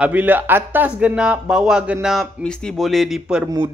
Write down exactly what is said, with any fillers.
Apabila atas genap, bawah genap, mesti boleh dipermudah.